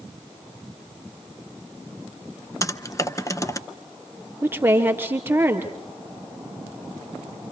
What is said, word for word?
Which way had she turned?